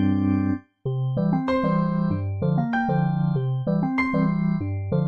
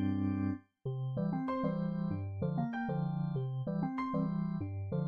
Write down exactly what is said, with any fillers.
(no speech)